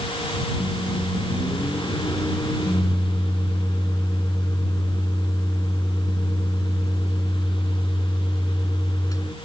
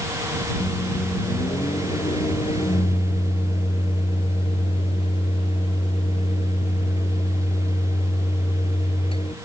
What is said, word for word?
(no speech)